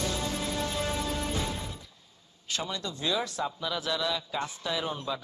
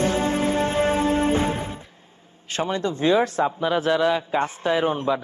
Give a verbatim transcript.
সম্মানিত ভিউয়ার্স, আপনারা যারা কাস্ট আয়রন বা